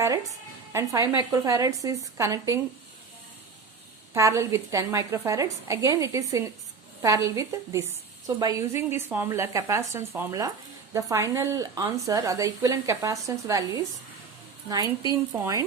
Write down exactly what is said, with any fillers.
microfarads, and five microfarads is connecting parallel with ten microfarads. Again it is in parallel with this. So by using this formula, capacitance formula, the final answer or the equivalent capacitance value is nineteen point